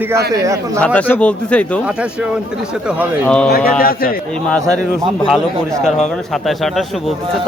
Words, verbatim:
ঠিক আছে, এখন সাতাশশো বলতেছেই তো, আঠাশশো উনত্রিশশো তো হবে। এই মাঝারি রসুন ভালো পরিষ্কার হওয়ার কারণে সাতাশ আঠাশশো বলতেছে।